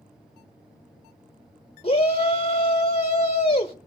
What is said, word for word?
(no speech)